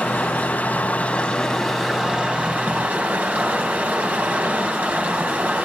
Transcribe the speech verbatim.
(no speech)